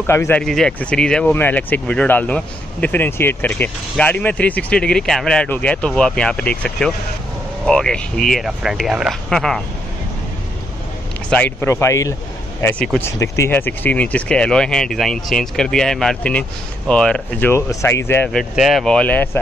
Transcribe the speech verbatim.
काफ़ी सारी चीज़ें एक्सेसरीज़ है वो मैं अलग से एक वीडियो डाल दूँगा डिफरेंशिएट करके। गाड़ी में three sixty degree camera add हो गया है तो वो आप यहाँ पे देख सकते हो। ओके ये रहा फ्रंट कैमरा। हाँ साइड प्रोफाइल ऐसी कुछ दिखती है। सिक्सटीन इंचेस के एलॉय हैं, डिज़ाइन चेंज कर दिया है मारुति ने, और जो साइज़ है विड्थ है वॉल है